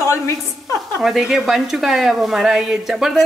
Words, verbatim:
All mix. और देखिए बन चुका है अब हमारा ये जबरदस्त